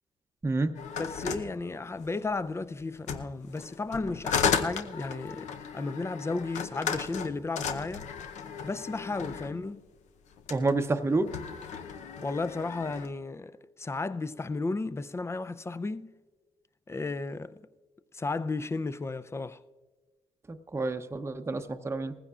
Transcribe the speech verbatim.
امم. بس ايه يعني ح- بقيت العب دلوقتي فيفا معاهم، بس طبعا مش احسن حاجه يعني. اما بنلعب زوجي ساعات بشيل اللي بيلعب معايا، بس بحاول فاهمني. وهما بيستحملوك؟ والله بصراحه يعني ساعات بيستحملوني، بس انا معايا واحد صاحبي آه، ساعات بيشن شويه بصراحه. طب كويس والله، ده ناس محترمين.